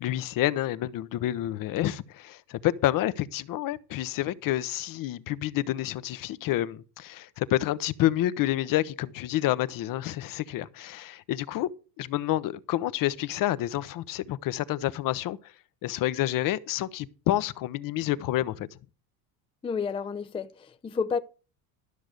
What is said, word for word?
l'U I C N, hein, et même le W W F. Ça peut être pas mal effectivement, ouais. Puis c'est vrai que s'ils publient des données scientifiques, hem, ça peut être un petit peu mieux que les médias qui, comme tu dis, dramatisent, hein, c'est c'est clair. Et du coup, je me demande comment tu expliques ça à des enfants, tu sais, pour que certaines informations, elles soient exagérées sans qu'ils pensent qu'on minimise le problème, en fait? Oui, alors en effet, il faut pas